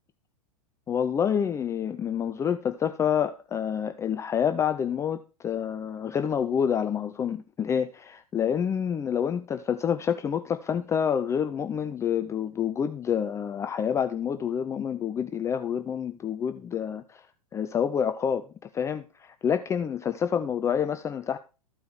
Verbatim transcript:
والله من منظور الفلسفة، آه، الحياة بعد الموت آه، غير موجودة على ما أظن. ليه؟ لأن لو أنت الفلسفة بشكل مطلق فأنت غير مؤمن ب- ب- بوجود آه، حياة بعد الموت، وغير مؤمن بوجود إله، وغير مؤمن بوجود آه، ثواب وعقاب. أنت فاهم؟ لكن الفلسفة الموضوعية مثلا اللي تحت